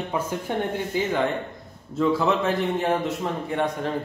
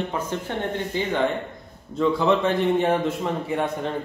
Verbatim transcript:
perception एतरी तेज आहे जो ख़बर पइजी वेंदी आहे दुश्मन कहिड़ा सड़ण